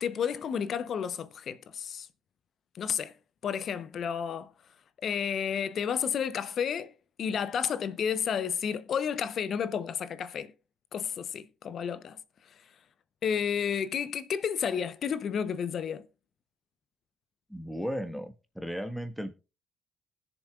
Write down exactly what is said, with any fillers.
te podés comunicar con los objetos. No sé, por ejemplo, eh, te vas a hacer el café y la taza te empieza a decir, odio el café, no me pongas acá café. Cosas así, como locas. Eh, ¿qué, qué, qué pensarías? ¿Qué es lo primero que pensarías? Bueno, realmente el